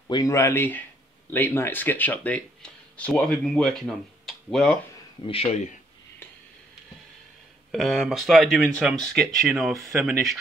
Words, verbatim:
Wayne Riley, late night sketch update. So what have I been working on? Well, let me show you. Um, I started doing some sketching of feminist